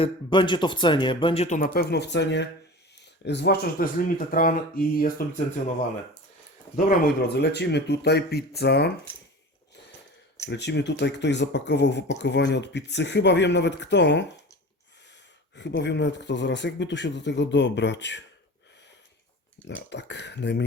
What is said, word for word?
będzie to w cenie, będzie to na pewno w cenie, zwłaszcza, że to jest Limited Run i jest to licencjonowane. Dobra, moi drodzy, lecimy tutaj, pizza. Lecimy tutaj, ktoś zapakował w opakowanie od pizzy. Chyba wiem nawet kto. Chyba wiem nawet kto. Zaraz, jakby tu się do tego dobrać. No tak, najmniej.